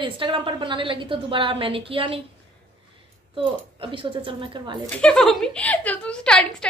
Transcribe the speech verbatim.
Instagram पर बनाने लगी तो दोबारा मैंने किया नहीं, तो अभी सोचा चल मैं करवा लेती हूँ। मम्मी जब तुम स्टार्टिंग